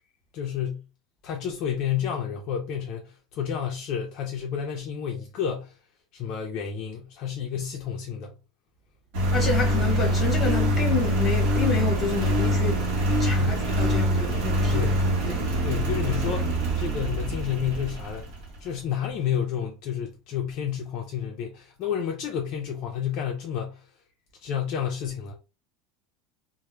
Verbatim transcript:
就是他之所以变成这样的人，或者变成做这样的事，他其实不单单是因为一个什么原因，它是一个系统性的。而且他可能本身这个人并没并没有就是能力去察觉到这样的问题。对，就是你说这个什么精神病这是啥的，就是哪里没有这种就是只有偏执狂精神病？那为什么这个偏执狂他就干了这么这样这样的事情呢？